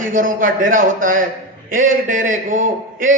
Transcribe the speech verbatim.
घरों का डेरा होता है, एक डेरे को एक